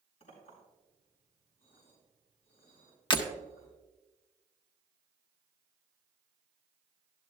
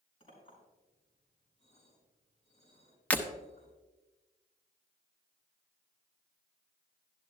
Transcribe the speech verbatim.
(no speech)